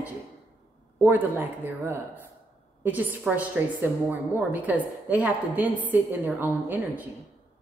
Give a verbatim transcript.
or the lack thereof. It just frustrates them more and more because they have to then sit in their own energy.